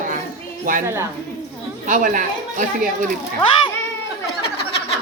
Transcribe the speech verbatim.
One. Ah, wala. O sige, ulit ka.